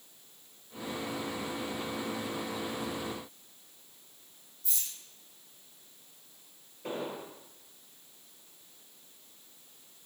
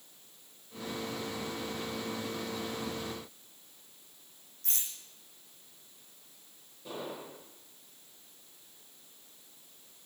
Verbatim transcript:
(no speech)